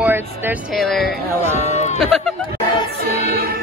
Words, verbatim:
There's Taylor. Hello.